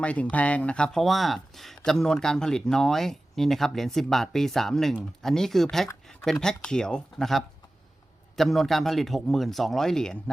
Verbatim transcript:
ทำไมถึงแพงนะครับเพราะว่าจำนวนการผลิตน้อยนี่นะครับเหรียญสิบบาทปีสามสิบเอ็ดอันนี้คือแพ็คเป็นแพ็คเขียวนะครับจำนวนการผลิต หกหมื่นสองร้อย เหรียญ